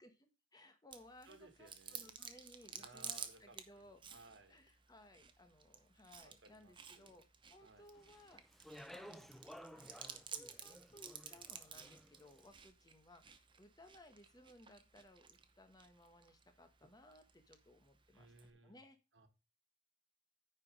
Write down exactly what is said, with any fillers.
もうワールドカッそうですよね。プのために行きまああ、ワールしたドカップの。けど、はい。はい、あの、はわい、なんですけかります。ど、本当はい。は、Punya あ menu の、jual di anu. 本当は打ったのもなんですけど、ワクチンは打たないで済むんだったら打たないままにしたかったなってちょっと思ってうましたけどーん。ね。あ